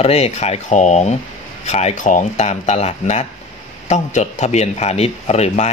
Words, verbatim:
เร่ขายของขายของตามตลาดนัดต้องจดทะเบียนพาณิชย์หรือไม่